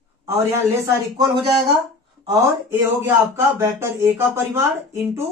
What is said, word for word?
और यहाँ less or equal हो जाएगा और ए हो गया आपका वेक्टर ए का परिमाण इंटू